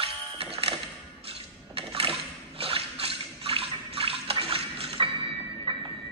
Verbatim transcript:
(no speech)